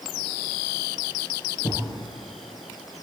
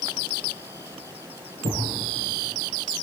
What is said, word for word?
(no speech)